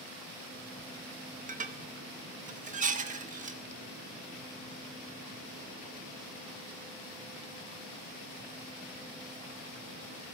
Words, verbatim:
(no speech)